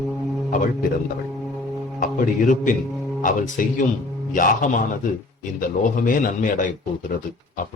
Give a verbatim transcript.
அவள் பிறந்தவள். அப்படி இருப்பின் அவள் செய்யும் யாகமானது இந்த லோகமே நன்மை அடையப் போகிறது.